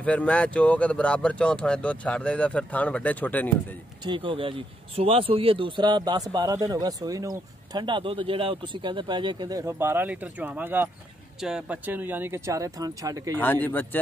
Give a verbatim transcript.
फिर मैं चोक बराबर चौ थाने दुध छड़ देदा, फिर थान वड्डे छोटे नहीं होंदे जी। ठीक हो गया जी। सुबह सूईए दूसरा दस बारह दिन हो गया सूई नूं, ठंडा दुध जिहड़ा तुसीं कहंदे पए जे कहंदे बारह लीटर चुआवांगा बच्चे नूं, यानी कि चारे थान छड्ड के। हाँ जी बच्चे